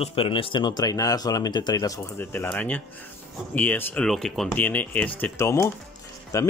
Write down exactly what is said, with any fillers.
pero en este no trae nada, solamente trae las hojas de telaraña y es lo que contiene este tomo. También